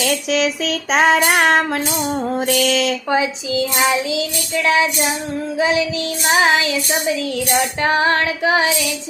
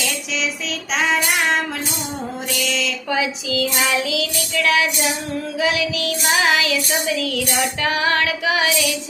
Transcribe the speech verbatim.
છે સીતારામનું રે પછી હાલી નીકળ્યા જંગલની માય સબરી રટણ કરે છે